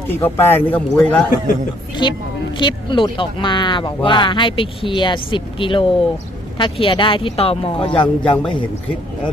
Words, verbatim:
ที่เขาแป้งนี่ก็หมูอีกแล้วคลิปคลิปหลุดออกมาบอกว่าให้ไปเคลียร์สิบกิโลถ้าเคลียร์ได้ที่ตม.ก็ยังยังไม่เห็นคลิป